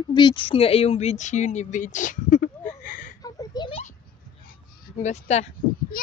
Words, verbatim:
Beach nga yung beach yun ni beach. Basta.